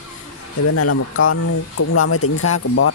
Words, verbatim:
Thì bên này là một con cũng loa máy tính khác của bot.